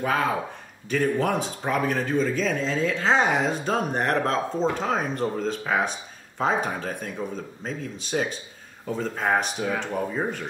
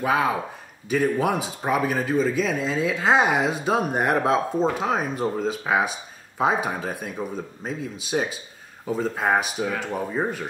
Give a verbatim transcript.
wow, did it once, it's probably going to do it again. And it has done that about four times over this past, five times I think, over the, maybe even six, over the past uh, yeah. twelve years or